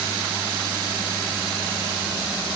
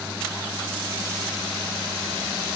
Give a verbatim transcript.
(no speech)